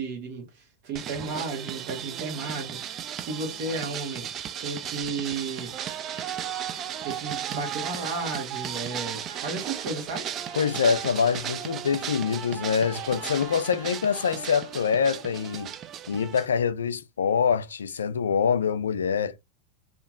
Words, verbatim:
de, de enfermagem, de técnico de enfermagem. Se você é homem, tem que, tem que bater na laje, é, fazer essas coisas, sabe? Pois é, trabalho muito definidos, né? Quando você não consegue nem pensar em ser atleta, em, em ir pra carreira do esporte, sendo homem ou mulher.